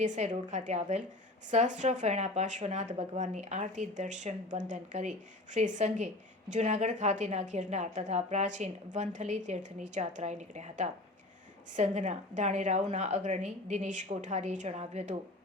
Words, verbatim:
Desai road ખાતે આવેલ સહસ્ત્ર ફેરણા પાર્શ્વનાથ ભગવાનની આરતી દર્શન વંદન કરી શ્રી સંઘે જૂનાગઢ ખાતેના ગિરનાર તથા પ્રાચીન વંથલી તીર્થની જાત્રાએ નીકળ્યા હતા. સંઘના ધાણેરાઓના અગ્રણી દિનેશ કોઠારીએ જણાવ્યું હતું